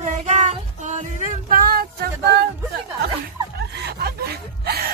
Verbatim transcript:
내가 어리는 바짝 바짝